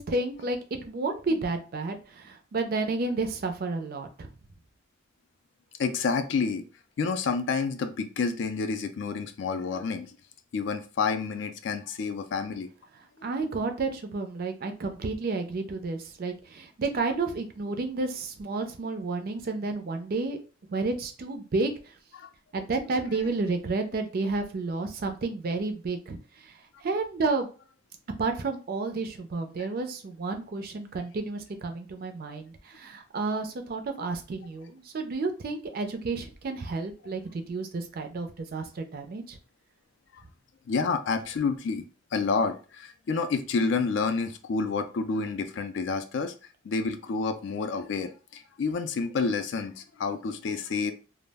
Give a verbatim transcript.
think like it won't be that bad, but then again they suffer a lot. Exactly. You know, sometimes the biggest danger is ignoring small warnings. Even five minutes can save a family. I got that, Shubham. Like, I completely agree to this. Like, they kind of ignoring this small, small warnings, and then one day, when it's too big, at that time they will regret that they have lost something very big. And uh, apart from all this, Shubham, there was one question continuously coming to my mind. Uh, so, thought of asking you. So, do you think education can help, like, reduce this kind of disaster damage? Yeah, absolutely. A lot. You know, if children learn in school what to do in different disasters, they will grow up more aware. Even simple lessons, how to stay safe,